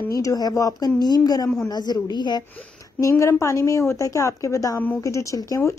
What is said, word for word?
पानी जो है वो आपका नीम गर्म होना ज़रूरी है। नीम गर्म पानी में ये होता है कि आपके बादामों के जो छिलके हैं वो